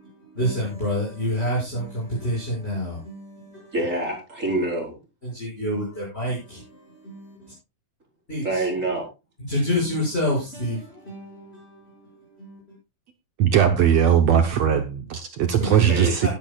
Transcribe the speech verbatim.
Listen, brother, you have some competition now. Yeah, I know. You with the mic. Please. I know. Introduce yourself, Steve. Gabrielle, my friend. It's a pleasure to see you.